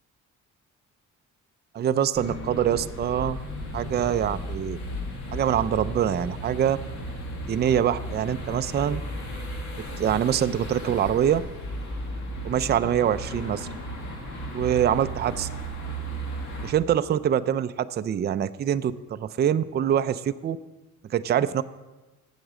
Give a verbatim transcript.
انا شايف يا اسطى ان القدر يا اسطى حاجه يعني حاجه من عند ربنا، يعني حاجه دينيه بحته. يعني انت مثلا كنت- يعني مثلا انت كنت راكب العربيه وماشي على مية وعشرين مثلا وعملت حادثه، مش انت اللي اخترت تبقى تعمل الحادثه دي، يعني اكيد انتوا الطرفين كل واحد فيكم ما كانش عارف